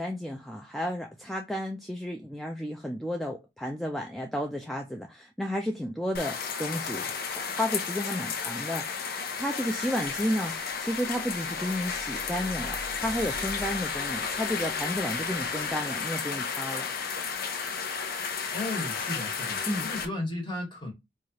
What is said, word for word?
干净哈，还要让擦干。其实你要是有很多的盘子碗呀、刀子叉子的，那还是挺多的东西，花费时间还蛮长的。它这个洗碗机呢，其实它不仅是给你洗干净了，它还有风干的功能，它这个盘子碗就给你风干了，你也不用擦了。哦，是的，是的。嗯，洗碗机它可